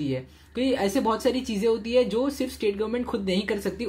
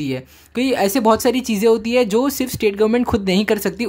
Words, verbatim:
है। कि ऐसे बहुत सारी चीज़ें होती है जो सिर्फ स्टेट गवर्नमेंट खुद नहीं कर सकती,